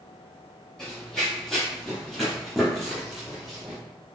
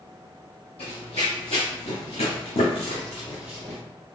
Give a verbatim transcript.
(no speech)